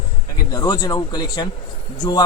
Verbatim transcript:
કારણ કે દરરોજ નવું કલેક્શન જોવા